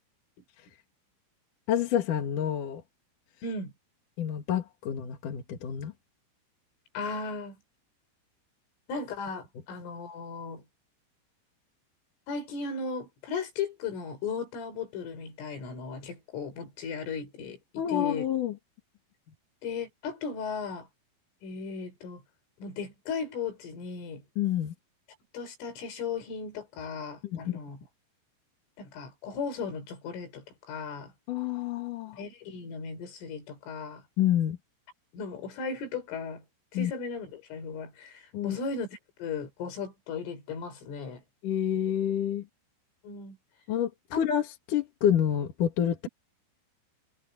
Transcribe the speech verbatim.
あずささんのうん。今バッグの中身ってどんな？ああ、なんか、あのー最近あの、プラスチックのウォーターボトルみたいなのは結構持ち歩いておいて、ー、で、あとは、えっと、もうでっかいポーチに、うん。ちょっとした化粧品とか、あうんの、なんか、個包装のチョコレートとか、うん。あアレルギーの目薬とか、ー、うん。でもお財布とか、小うん。さめなのでお財布は、もうお、そういうの全部ごそっと入れてますね。えー、うん。あの、プあ、ラスチックのボトルって